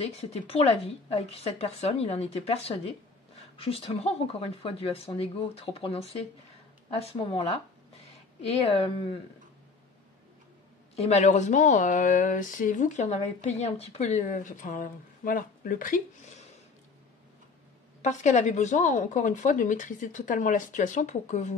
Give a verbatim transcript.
que c'était pour la vie avec cette personne, il en était persuadé. Justement, encore une fois, dû à son ego trop prononcé à ce moment-là. Et, euh, et malheureusement, euh, c'est vous qui en avez payé un petit peu les, enfin, voilà, le prix. Parce qu'elle avait besoin, encore une fois, de maîtriser totalement la situation pour que vous